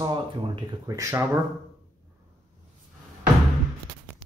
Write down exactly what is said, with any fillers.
If you want to take a quick shower.